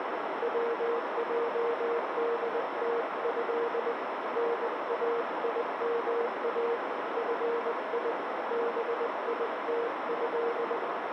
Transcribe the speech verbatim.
(no speech)